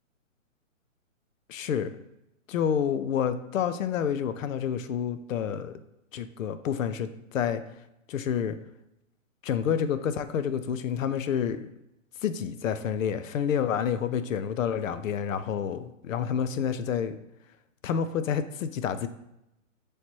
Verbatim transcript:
是，就我到现在为止，我看到这个书的这个部分是在，就是整个这个哥萨克这个族群，他们是自己在分裂，分裂完了以后被卷入到了两边，然后，然后他们现在是在，他们会在自己打自己。